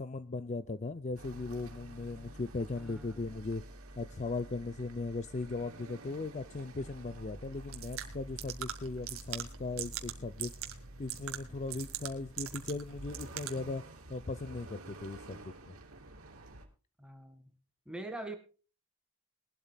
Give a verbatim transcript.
संबंध बन जाता था, जैसे कि वो मेरे मुझे पहचान लेते थे, मुझे आज सवाल करने से मैं अगर सही जवाब देता तो वो एक अच्छा इंप्रेशन बन गया था। लेकिन मैथ्स का जो सब्जेक्ट है या फिर साइंस का एक एक सब्जेक्ट इसमें मैं थोड़ा वीक था, इसलिए टीचर मुझे उतना ज़्यादा पसंद नहीं करते थे इस सब्जेक्ट में। हाँ, मेरा भी